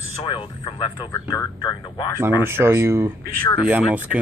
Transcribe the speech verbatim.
soiled from leftover dirt during the wash. I'm going to show you the ammo skin.